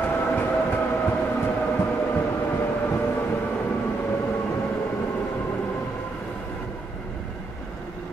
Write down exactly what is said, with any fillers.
(no speech)